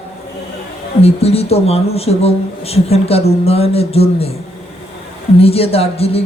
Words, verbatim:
নিপীড়িত মানুষ এবং সেখানকার উন্নয়নের জন্যে নিজে দার্জিলিং